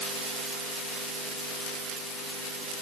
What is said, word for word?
(no speech)